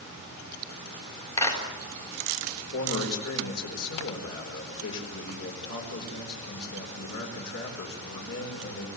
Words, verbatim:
Former extremists in a similar matter, Bishop Lee, Tonko's Mexican staff, the American trappers, were in and